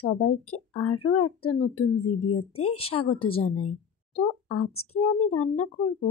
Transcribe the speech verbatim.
সবাইকে আরও একটা নতুন ভিডিওতে স্বাগত জানাই। তো আজকে আমি রান্না করব